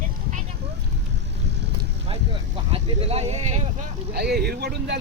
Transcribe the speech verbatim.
हिरवडून